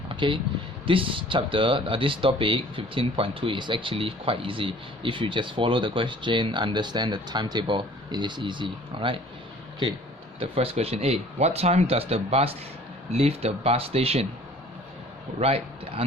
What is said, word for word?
Okay, this chapter, uh, this topic fifteen point two is actually quite easy. If you just follow the question, understand the timetable, it is easy. Alright, okay, the first question A, what time does the bus leave the bus station? Right, the